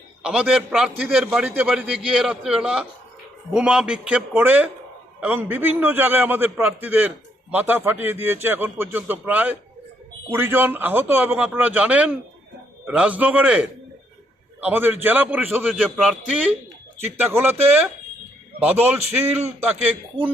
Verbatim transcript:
আমাদের প্রার্থীদের বাড়িতে বাড়িতে গিয়ে রাত্রেবেলা বোমা বিক্ষেপ করে এবং বিভিন্ন জায়গায় আমাদের প্রার্থীদের মাথা ফাটিয়ে দিয়েছে। এখন পর্যন্ত প্রায় কুড়ি জন আহত। এবং আপনারা জানেন রাজনগরের আমাদের জেলা পরিষদের যে প্রার্থী চিত্তাখোলাতে বাদল শীল তাকে খুন